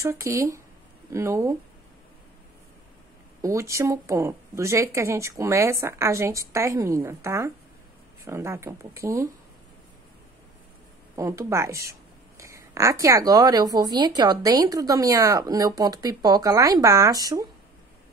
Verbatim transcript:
aqui no último ponto. Do jeito que a gente começa, a gente termina, tá? Deixa eu andar aqui um pouquinho. Ponto baixo. Aqui agora, eu vou vir aqui, ó, dentro do minha, meu ponto pipoca lá embaixo,